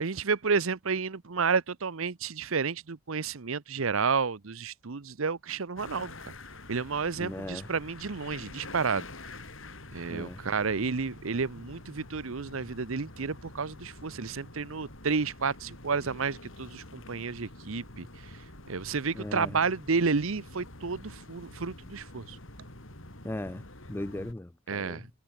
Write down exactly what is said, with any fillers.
A gente vê, por exemplo, aí indo para uma área totalmente diferente do conhecimento geral, dos estudos, é o Cristiano Ronaldo, cara. Ele é o maior exemplo disso É, para mim de longe, disparado. É, o é, cara, ele, ele é muito vitorioso na vida dele inteira por causa do esforço. Ele sempre treinou três, quatro, cinco horas a mais do que todos os companheiros de equipe. É, você vê que o é, trabalho dele ali foi todo fu- fruto do esforço. é, doideira mesmo, tá É, doido.